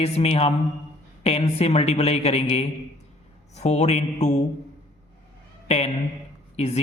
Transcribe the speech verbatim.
इसमें हम टेन से मल्टीप्लाई करेंगे, फोर इंटू टेन इज